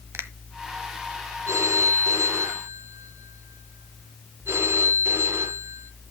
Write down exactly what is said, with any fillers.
(no speech)